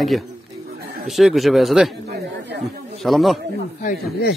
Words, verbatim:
Thank you. Wish you good job, Salam no.